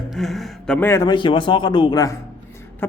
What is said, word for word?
แต่แม่ทำไมเขียนว่าซอกกระดูกล่ะถ้า